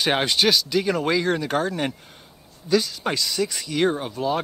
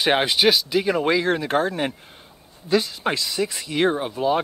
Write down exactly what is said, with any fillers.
I was just digging away here in the garden, and this is my sixth year of vlogging.